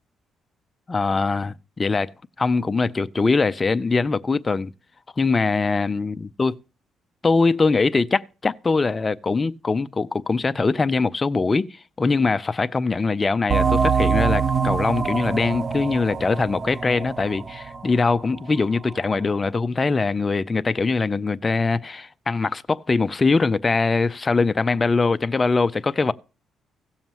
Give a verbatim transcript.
Ờ, vậy là ông cũng là chủ chủ yếu là sẽ đi đánh vào cuối tuần, nhưng mà tôi tôi tôi nghĩ thì chắc chắc tôi là cũng cũng cũng cũng cũng sẽ thử tham gia một số buổi. Ủa nhưng mà phải phải công nhận là dạo này là tôi phát hiện ra là cầu lông kiểu như là đang cứ như là trở thành một cái trend đó. Tại vì đi đâu cũng, ví dụ như tôi chạy ngoài đường là tôi cũng thấy là người người ta kiểu như là người, người ta ăn mặc sporty một xíu, rồi người ta sau lưng người ta mang ba lô, trong cái ba lô sẽ có cái vật